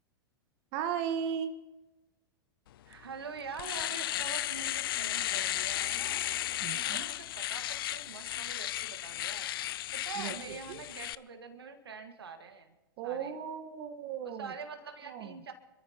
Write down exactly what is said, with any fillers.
Hi. Hello यार, आज इतना वक्त मुझे फोन कर दिया है ना। यार मुझे फटाफट कोई मस्त वाली रेसिपी बता दो यार। पता है मेरे यहाँ रेसिपी। ना गेट टुगेदर में मेरे फ्रेंड्स आ रहे हैं सारे। ओ वो सारे मतलब यार तीन अच्छा। चार